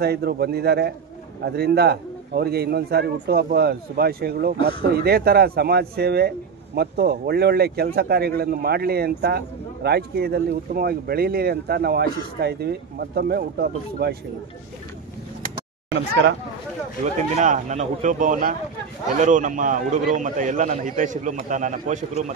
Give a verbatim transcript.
ಇದ್ರು ಬಂದಿದ್ದಾರೆ. ಅದರಿಂದ ಅವರಿಗೆ ಇನ್ನೊಂದು ಸಾರಿ ಹುಟ್ಟುಹಬ್ಬ ಶುಭಾಶಯಗಳು. ಮತ್ತು ಇದೇ ಥರ ಸಮಾಜ ಸೇವೆ ಮತ್ತು ಒಳ್ಳೊಳ್ಳೆ ಕೆಲಸ ಕಾರ್ಯಗಳನ್ನು ಮಾಡಲಿ ಅಂತ, ರಾಜಕೀಯದಲ್ಲಿ ಉತ್ತಮವಾಗಿ ಬೆಳೀಲಿ ಅಂತ ನಾವು ಆಶಿಸ್ತಾ ಇದ್ದೀವಿ. ಮತ್ತೊಮ್ಮೆ ಹುಟ್ಟುಹಬ್ಬದ ಶುಭಾಶಯಗಳು. ನಮಸ್ಕಾರ. ಇವತ್ತಿನ ದಿನ ನನ್ನ ಹುಟ್ಟುಹಬ್ಬವನ್ನು ಎಲ್ಲರೂ ನಮ್ಮ ಹುಡುಗರು ಮತ್ತು ಎಲ್ಲ ನನ್ನ ಹಿತೈಷಿಗಳು ಮತ್ತು ನನ್ನ ಪೋಷಕರು